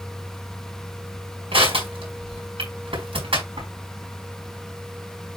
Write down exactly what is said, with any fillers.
(no speech)